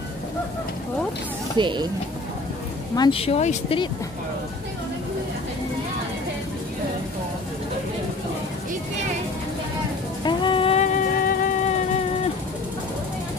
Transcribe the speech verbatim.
Oopsie. Manchoy Street. Ah.